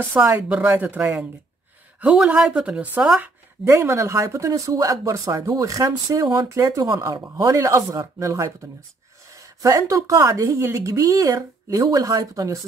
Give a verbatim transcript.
سايد بالرايت تراينجل هو الهايبوتنيوس صح؟ دايما الهايبوتنيوس هو اكبر سايد، هو خمسة وهون ثلاثة وهون أربعة، هون الاصغر من الهايبوتنيوس. فانتوا القاعده هي الكبير اللي هو الهايبوتنيوس